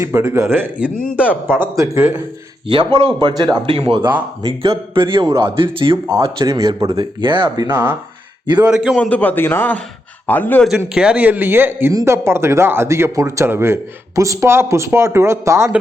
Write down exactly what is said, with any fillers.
இப்போ எடுக்கிறாரு. இந்த படத்துக்கு எவ்வளவு பட்ஜெட் அப்படிங்கும்போது தான் மிகப்பெரிய ஒரு அதிர்ச்சியும் ஆச்சரியம் ஏற்படுது. ஏன் அப்படின்னா இது வரைக்கும் வந்து பார்த்திங்கன்னா அல்லு அர்ஜுன் கேரியர்லேயே இந்த படத்துக்கு தான் அதிக பொருட்செலவு. புஷ்பா புஷ்பா டூவில் தாண்டி